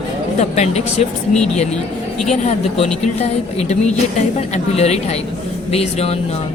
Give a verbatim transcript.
The appendix shifts medially. You can have the conical type, intermediate type and ampullary type based on uh,